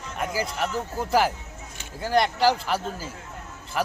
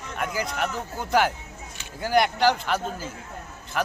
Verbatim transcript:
আজকে সাধু কোথায়? এখানে একটাও সাধু নেই।